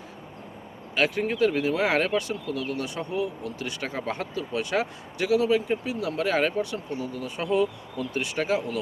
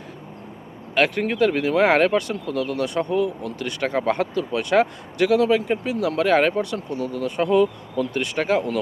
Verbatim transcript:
এক রিঙ্গিতের বিনিময়ে আড়াই পার্সেন্ট প্রণোদনা সহ উনত্রিশ টাকা বাহাত্তর পয়সা, যে কোনো ব্যাংকের পিন নাম্বারে আড়াই পার্সেন্ট প্রণোদনা সহ উনত্রিশ টাকা